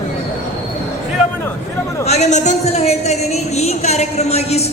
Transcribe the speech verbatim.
ಹಾಗೆ ಮತ್ತೊಂದ್ಸಲ ಹೇಳ್ತಾ ಇದ್ದೀನಿ, ಈ ಕಾರ್ಯಕ್ರಮ